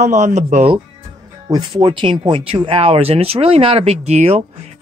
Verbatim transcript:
on the boat with fourteen point two hours, and it's really not a big deal.